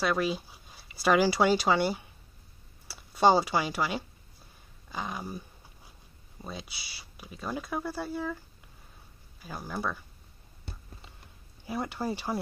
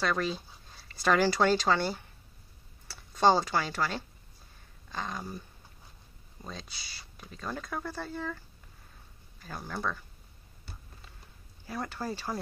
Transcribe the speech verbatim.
So we started in twenty twenty, fall of twenty twenty, um, which, did we go into COVID that year? I don't remember. You know what, twenty twenty